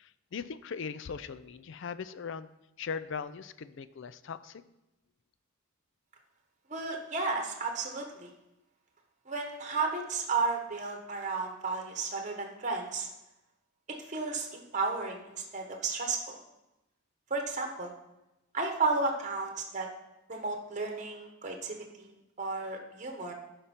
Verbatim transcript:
Do you think creating social media habits around shared values could make less toxic? Well, yes, absolutely. When habits are built around values rather than trends, it feels empowering instead of stressful. For example, I follow accounts that promote learning, creativity, or humor